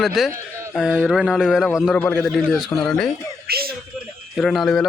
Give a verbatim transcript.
అయితే ఇరవై నాలుగు వేల వంద రూపాయలకి అయితే డీల్ చేసుకున్నారండి. ఇరవై నాలుగు వేల